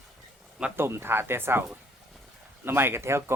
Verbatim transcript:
มาต้มถาแต่เช้าหน่อไม้ก็แถว